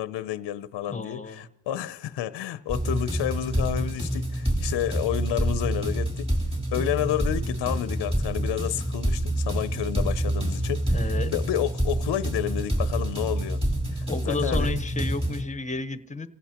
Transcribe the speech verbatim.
nereden geldi falan diye. Oo. Oturduk, çayımızı kahvemizi içtik. İşte oyunlarımızı oynadık ettik. Öğlene doğru dedik ki tamam dedik artık, hani biraz da sıkılmıştık sabahın köründe başladığımız için. Evet. Bir ok- okula gidelim dedik, bakalım ne oluyor. Okula Zaten sonra hiç şey yokmuş gibi geri gittiniz.